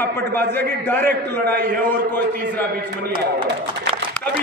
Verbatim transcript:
पटबाजी की डायरेक्ट लड़ाई है और कोई तीसरा बीच में नहीं आएगा।